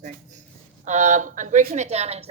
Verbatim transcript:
Um, I'm breaking it down into